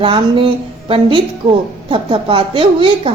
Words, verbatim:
राम ने पंडित को थपथपाते हुए कहा।